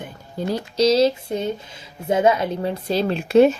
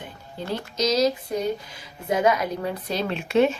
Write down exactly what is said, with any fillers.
यानी एक से ज़्यादा एलिमेंट से मिलकर